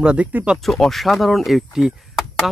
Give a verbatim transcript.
তোমরা দেখতে পাচ্ছ অসাধারণ একটি